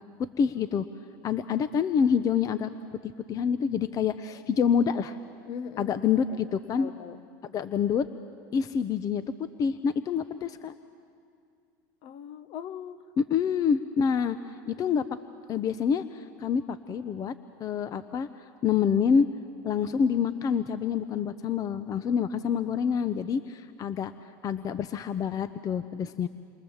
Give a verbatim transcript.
putih gitu. Agak ada kan yang hijaunya agak putih-putihan gitu, jadi kayak hijau muda lah, agak gendut gitu kan, agak gendut, isi bijinya tuh putih. Nah itu nggak pedas Kak. Oh, oh. Mm-mm. Nah itu nggak pak, eh, biasanya kami pakai buat eh, apa nemenin langsung dimakan cabenya, bukan buat sambal, langsung dimakan sama gorengan. Jadi agak agak bersahabat gitu pedasnya.